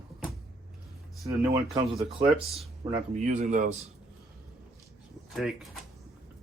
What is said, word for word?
See, the new one comes with the clips. We're not going to be using those. So we'll take